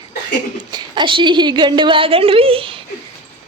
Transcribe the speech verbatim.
अशी ही गंडवा गंडवी